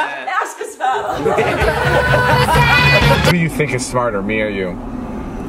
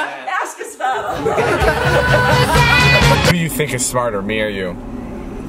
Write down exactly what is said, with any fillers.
Ask his father. Who do you think is smarter, me or you?